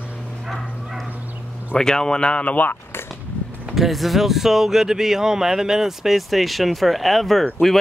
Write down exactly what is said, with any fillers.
We're going on a walk. Guys, it feels so good to be home. I haven't been at the space station forever. We went